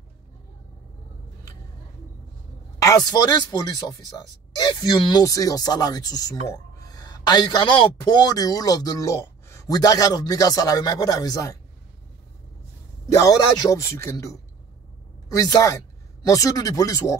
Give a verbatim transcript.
As for these police officers, if you know, say your salary too small, and you cannot uphold the rule of the law with that kind of bigger salary, my brother, resign. There are other jobs you can do. Resign. Must you do the police work?